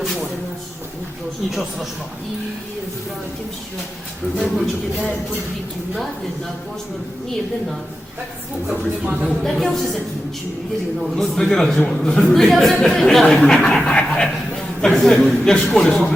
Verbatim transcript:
Нічого страшного. І справа тим, що ми виділяємо по дві кімнати на кожну... Ні, не надо. Так звука вже немає. Так я вже закінчую, Ірина. Ну, тоді раз живу. Ну, я вже прийняла. Так, як в школі.